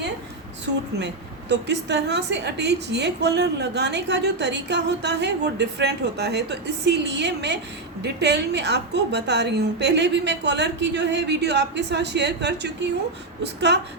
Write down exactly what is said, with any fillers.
Suit में। तो किस तरह से अटैच ये कॉलर लगाने का जो तरीका होता है वो डिफरेंट होता है, तो इसीलिए मैं डिटेल में आपको बता रही हूँ। पहले भी मैं कॉलर की जो है वीडियो आपके साथ शेयर कर चुकी हूँ, उसका